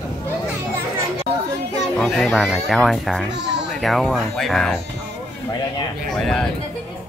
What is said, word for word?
Con thứ ba là cháu Hải Sản, cháu Hào. Quay ra nha, quay ra.